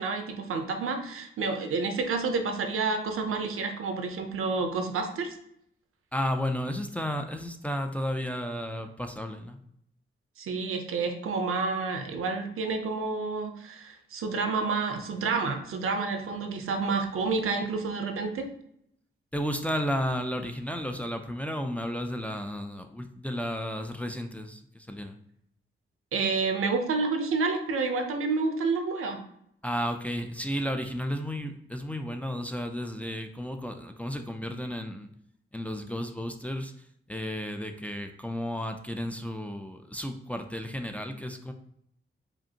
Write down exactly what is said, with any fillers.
nave tipo fantasma, me- en ese caso te pasaría cosas más ligeras como por ejemplo Ghostbusters. Ah, bueno, eso está, eso está todavía pasable, ¿no? Sí, es que es como más, igual tiene como su trama más, su trama, su trama en el fondo quizás más cómica incluso de repente. ¿Te gusta la, la original, o sea, la primera, o me hablas de la ul- de las recientes que salieron? Eh, me gustan las originales, pero igual también me gustan las nuevas. Ah, ok. Sí, la original es muy, es muy buena, o sea, desde cómo, co- cómo se convierten en, en los Ghostbusters, eh, de que cómo adquieren su, su cuartel general, que es como